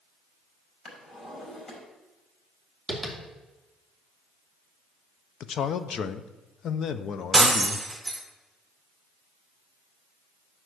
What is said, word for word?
The child drank and then went on eating.